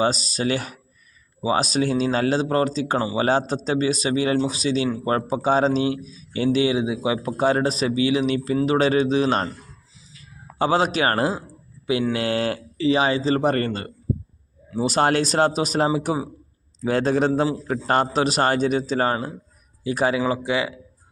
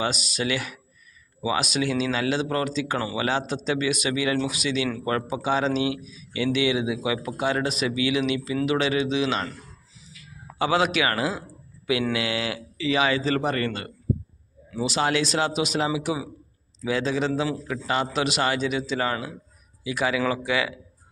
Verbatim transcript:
വസ്ലിഹ് വഅസ്ലിഹ് നീ നല്ലത് പ്രവർത്തിക്കണം. വലാ തത്തബിഉ സബീലൽ മുഫ്സിദീൻ കുഴപ്പക്കാരെ നീ എന്ത് ചെയ്യരുത്, കുഴപ്പക്കാരുടെ സബീൽ നീ പിന്തുടരരുത് എന്നാണ്. അപ്പോൾ അതൊക്കെയാണ് പിന്നെ ഈ ആയത്തിൽ പറയുന്നത്. മൂസ അലൈഹി സ്വലാത്തു വസ്സലാമയ്ക്ക് വേദഗ്രന്ഥം കിട്ടാത്തൊരു സാഹചര്യത്തിലാണ് ഈ കാര്യങ്ങളൊക്കെ